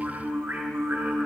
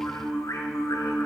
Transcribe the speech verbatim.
(no speech)